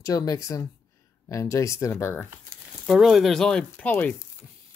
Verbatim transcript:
Joe Mixon, and Jay Stenenberger. But really, there's only probably